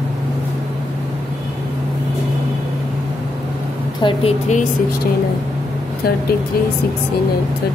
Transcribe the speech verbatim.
thirty-three sixty-nine, thirty-three sixty-nine,